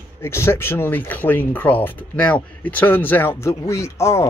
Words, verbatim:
exceptionally clean craft. Now, it turns out that we are